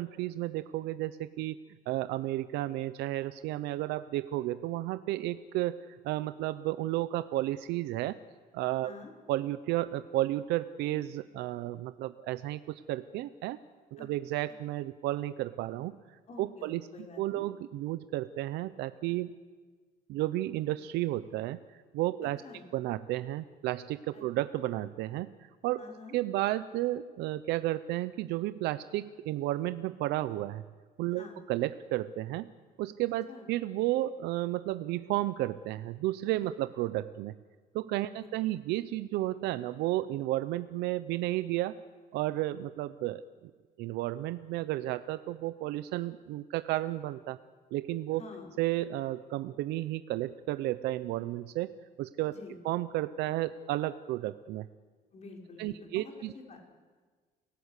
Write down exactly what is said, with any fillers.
Countries में देखोगे जैसे कि अ, अमेरिका में चाहे रसिया में अगर आप देखोगे तो वहाँ पे एक अ, मतलब उन लोगों का पॉलिसीज़ है अ, हाँ, पॉल्यूटर अ, पॉल्यूटर पेज़ अ, मतलब ऐसा ही कुछ करके है, मतलब एग्ज़ैक्ट अच्छा, मैं रिकॉल नहीं कर पा रहा हूँ। वो ओके, ओके, पॉलिसी कोई बात वो नहीं। लोग यूज़ करते हैं ताकि जो भी इंडस्ट्री होता है, वो अच्छा, प्लास्टिक बनाते हैं, प्लास्टिक का अ, प्रोडक्ट बनाते हैं और हाँ, हाँ, उसके बाद अ, क्या करते हैं कि जो भी प्लास्टिक एनवायरनमेंट में पड़ा हुआ है, उन लोगों हाँ, को कलेक्ट करते हैं। उसके बाद अच्छा, फिर वो अ, मतलब रिफ़ॉर्म करते हैं दूसरे मतलब प्रोडक्ट में। तो कहीं न अच्छा, कहीं ये चीज़ जो होता है ना, वो एनवायरनमेंट में भी नहीं गया और मतलब एनवायरनमेंट में अगर जाता तो वो पॉल्यूशन उम, का कारण बनता। लेकिन वो फिर हाँ, से अ, कंपनी ही कलेक्ट कर लेता है एनवायरनमेंट से, उसके बाद जी, रिफ़ॉर्म करता है अलग प्रोडक्ट में। तो बिल्कुल, कहीं बिल्कुल, ये बहुत चीज़ अच्छी बात है।